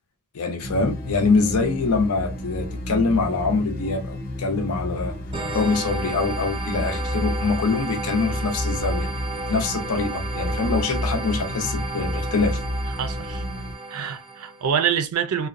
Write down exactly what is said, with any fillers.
يعني فاهم؟ يعني مش زي لمّا ت تتكلّم على عمرو دياب أو تتكلّم على رامي صبري أو أو إلى آخره، هم كلّهم بيتكلّموا في نفس الزاوية، بنفس الطريقة، يعني فاهم؟ لو شِلت حد مش هتحس ب باختلاف. حصل. هو أنا اللي سمعته لم